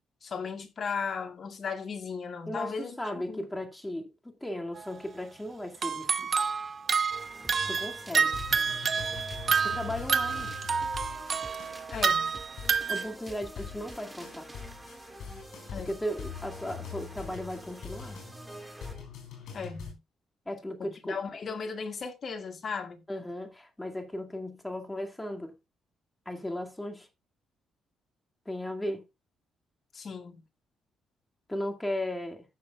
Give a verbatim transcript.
somente para uma cidade vizinha, não. Mas talvez tu sabe tipo... que para ti, tu tem a noção que para ti não vai ser difícil. Tu consegue. Tu trabalha online. É. A oportunidade para ti não vai faltar. É. Porque teu, a, a, o trabalho vai continuar. É. É aquilo que eu te... Dá o medo, é o medo da incerteza, sabe? Uhum. Mas é aquilo que a gente estava conversando. As relações têm a ver. Sim. Tu não quer